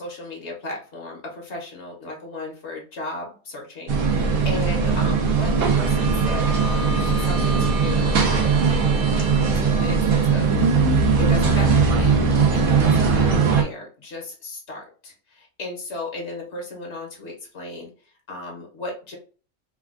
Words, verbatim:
social media platform, a professional, like a one for job searching, and um, what the person said um, something to me is that it doesn't have to plan, it doesn't require, just start. And so, and then the person went on to explain um, what